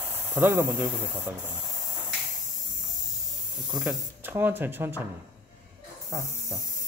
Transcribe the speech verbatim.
바닥에다 먼저 해보세요. 바닥에다. 그렇게 천천히 천천히 딱, 딱.